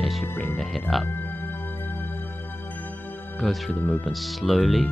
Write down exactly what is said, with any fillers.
as you bring the head up. Go through the movement slowly.